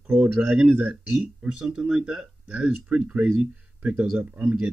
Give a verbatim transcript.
Coral Dragon is at eight or something like that. That is pretty crazy. Pick those up. Armageddon.